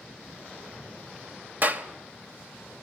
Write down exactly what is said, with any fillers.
(no speech)